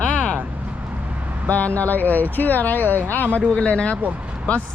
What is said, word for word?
อ่าแบรนด์อะไรเอ่ยชื่ออะไรเอ่ยอ่ามาดูกันเลยนะครับผมบัส